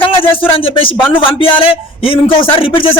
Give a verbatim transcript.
చేస్తున్నారు అని చెప్పేసి బండ్లు పంపించాలి. ఇంకొకసారి రిపీట్ చేసే